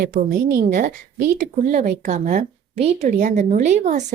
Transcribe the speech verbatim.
எப்பவுமே நீங்க வீட்டுக்குள்ள வைக்காம வீட்டுடைய அந்த நுழைவாசல்